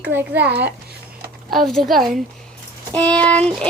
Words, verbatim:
like that of the gun, and